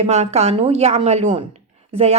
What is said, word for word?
ما كانوا يعملون. زي